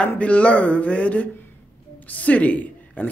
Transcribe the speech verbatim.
and beloved city.